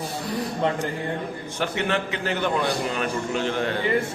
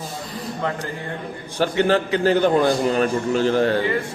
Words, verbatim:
ਬਣ ਰਹੇ ਹਨ। ਸਰ ਕਿੰਨਾ ਕਿੰਨੇ ਕੁ ਦਾ ਹੋਣਾ ਸਮਾਨ ਟੋਟਲ ਜਿਹੜਾ ਹੈ?